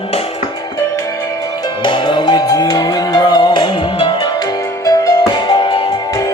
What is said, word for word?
What are we doing wrong?